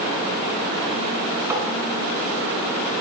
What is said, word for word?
(no speech)